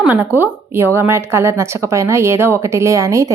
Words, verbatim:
మనకు yoga mat colour నచ్చకపోయినా ఏదో ఒకటిలే అని